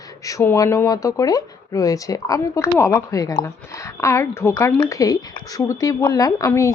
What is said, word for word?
শোয়ানো মতো করে রয়েছে। আমি প্রথমে অবাক হয়ে গেলাম, আর ঢোকার মুখেই শুরুতেই বললাম আমি